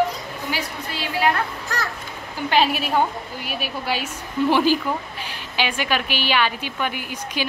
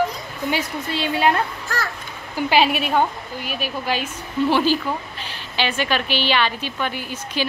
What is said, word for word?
तुम्हें स्कूल से ये मिला ना? हाँ। तुम पहन के दिखाओ। तो ये देखो गाइस, मोनी को ऐसे करके ये आ रही थी पर इसके